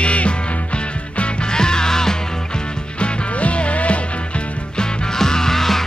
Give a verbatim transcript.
(no speech)